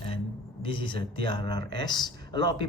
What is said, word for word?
and this is a T R R S. A lot of people